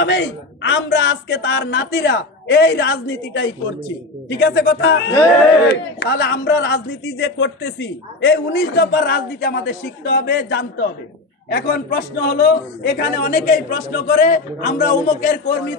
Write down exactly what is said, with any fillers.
আমরা আজকে তার নাতিরা এই রাজনীতিটাই করছি, ঠিক আছে কথা? তাহলে আমরা রাজনীতি যে করতেছি এই উনিশ দফার রাজনীতি আমাদের শিখতে হবে, জানতে হবে। এখন প্রশ্ন হলো, এখানে অনেকেই প্রশ্ন করে আমরা অমুকের কর্মী